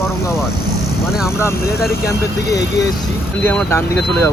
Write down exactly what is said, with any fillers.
औरंगाबाद মানে আমরা মিলিটারি ক্যাম্পের দিকে এগিয়ে এসেছি। আমরা ডান দিকে চলে যাব।